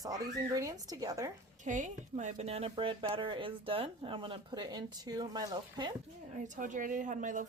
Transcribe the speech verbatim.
all these ingredients together. Okay, my banana bread batter is done. I'm gonna put it into my loaf pan. Yeah, I told you I already had my loaf